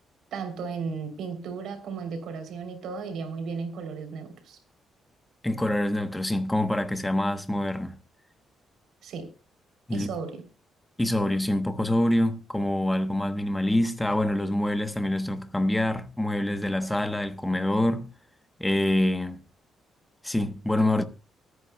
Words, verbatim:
tanto en pintura como en decoración y todo, iría muy bien en colores neutros. En colores neutros, sí, como para que sea más moderno. Sí, y Y, sobrio. y sobrio, sí, un poco sobrio, como algo más minimalista. Bueno, los muebles también los tengo que cambiar, muebles de la sala, del comedor. eh, sí, bueno, mejor.